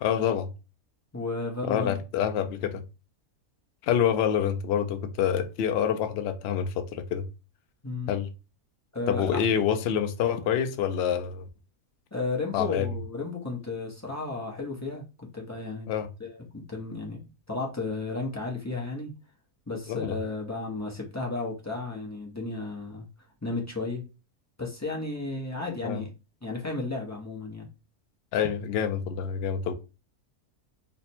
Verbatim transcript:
اه طبعا. اه وفالورانت. لعبت لعبت قبل كده. حلوة فالورنت برضه، كنت دي أقرب واحدة لعبتها من فترة كده. حلو. طب وإيه، واصل لمستوى كويس ولا تعبان؟ ريمبو ريمبو كنت الصراحة حلو فيها، كنت بقى يعني اه. كنت كنت يعني طلعت رانك عالي فيها يعني. بس لا. آه، بقى ما سبتها بقى وبتاع، يعني الدنيا نامت شوية. بس يعني عادي اه. يعني يعني فاهم اللعبة عموما يعني. أيوة جامد والله جامد. طب